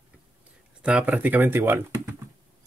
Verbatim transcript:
Está prácticamente igual.